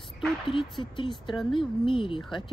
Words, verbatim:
сто тридцать три страны в мире хотят